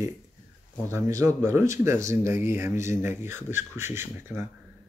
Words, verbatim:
آدمیزاد برای چی در زندگی همین زندگی خودش کوشش میکنه